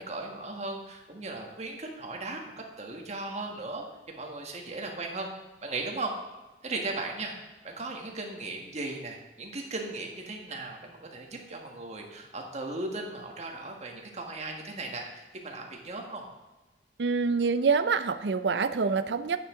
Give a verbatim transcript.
cởi mở hơn, cũng như là khuyến khích hỏi đáp một cách tự do hơn nữa thì mọi người sẽ dễ làm quen hơn. Bạn nghĩ đúng không? Thế thì theo bạn nha, bạn có những cái kinh nghiệm gì nè, những cái kinh nghiệm như thế nào để mà có thể giúp cho mọi người họ tự tin mà họ trao đổi về những cái con a i như thế này nè, khi mà làm việc nhóm không? Ừm, nhiều nhóm á, học hiệu quả thường là thống nhất